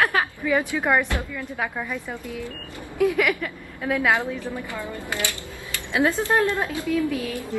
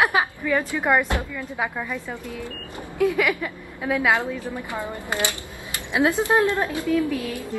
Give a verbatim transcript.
We have two cars. Sophie rented that car. Hi, Sophie. And then Natalie's in the car with her. And this is our little Airbnb.